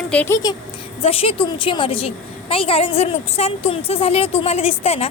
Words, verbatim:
म्हणते ठीक आहे, जशी तुमची मर्जी. नाही, कारण जर नुकसान तुमचं झालेलं तुम्हाला दिसतंय ना,